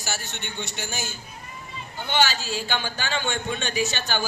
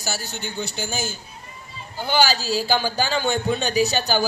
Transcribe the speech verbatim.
साधी सुधी गोष्ट नाही. अहो आजी, एका मतदानामुळे पूर्ण देशाचा